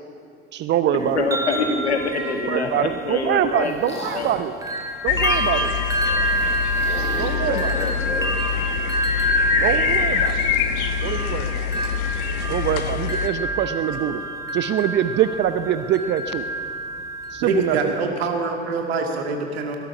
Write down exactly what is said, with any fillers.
So don't worry about it. Don't worry about it. Don't worry about it. Don't worry about it. Don't worry about it. Don't worry about it. Don't worry about it. What are you worried about? Don't worry about it. You can answer the question in the Buddha. Just you want to be a dickhead, I could be a dickhead too. Simple. Niggas got no power in real life, so they depend on